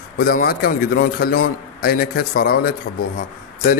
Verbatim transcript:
واذا ما عندكم تقدرون تخلون اي نكهة فراولة تحبوها.